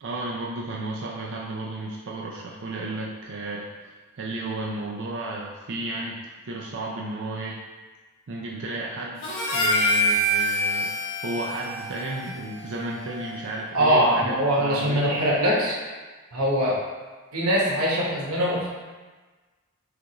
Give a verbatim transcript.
آه، أنا برضه كان صاحبي حد برضه من صحابي رشحولي، قال لك آه، قال لي هو الموضوع فيه يعني تفكير صعب، إن هو إيه، ممكن تلاقي حد آه، هو حد فاهم في زمن تاني مش عارف إيه اه، ما حاجات هو علشان ما غريبة. نحرقلكش، هو في ناس عايشه في ازمنه